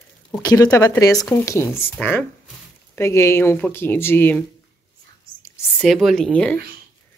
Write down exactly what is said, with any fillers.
O quilo tava três com quinze, tá? Peguei um pouquinho de cebolinha.